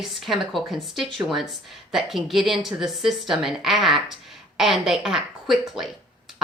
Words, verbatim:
chemical constituents that can get into the system and act, and they act quickly.